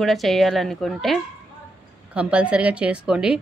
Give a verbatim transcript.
కూడా చేయాలనుకుంటే కంపల్సరీగా చేసుకోండి.